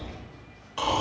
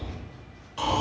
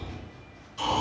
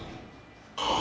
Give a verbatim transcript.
(no speech)